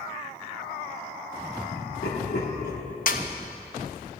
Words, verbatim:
(no speech)